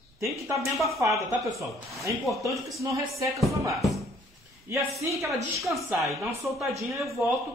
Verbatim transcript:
Tem que estar bem abafada, tá, pessoal? É importante porque senão resseca a sua massa. E assim que ela descansar e dar uma soltadinha, eu volto